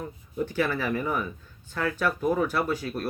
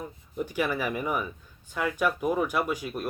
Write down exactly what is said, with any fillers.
어떻게 하느냐면은 살짝 도를 잡으시고 요